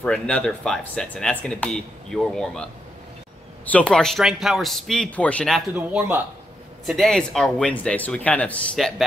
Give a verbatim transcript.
for another five sets, and that's gonna be your warm-up. So for our strength, power, speed portion after the warm-up, today is our Wednesday, so we kind of step back